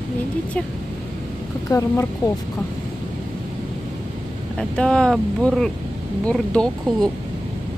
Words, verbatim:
Видите, какая морковка? Это бур... бурдок